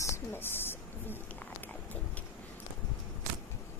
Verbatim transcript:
Christmas vlog, I think.